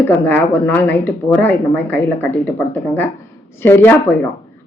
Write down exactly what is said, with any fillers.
ஒரு நாள் நைட்டு பூரா இந்த மாதிரி கையில் கட்டிக்கிட்டு படுத்துக்கோங்க, சரியாக போயிடும்.